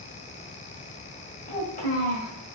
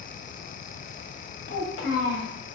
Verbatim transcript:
Pupa.